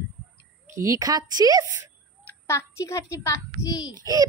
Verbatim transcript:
কি খাচ্ছিস? পাকচি খাচ্ছি, পাকচি। কি